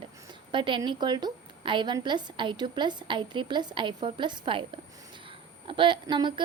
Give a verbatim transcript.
but n equal to i one plus i two plus i three plus i four plus five. അപ്പോൾ നമുക്ക്